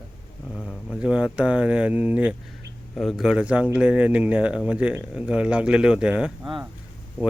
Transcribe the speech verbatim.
म्हणजे आता घड चांगले निघण्या म्हणजे लागलेले होते. हां.